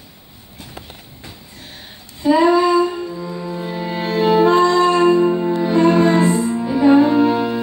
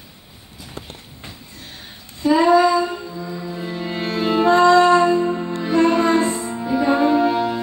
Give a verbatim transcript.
Farewell.